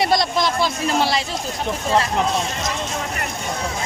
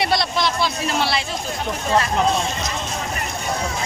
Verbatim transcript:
बल्ल बल्ल पर्सिन मन लाग्छ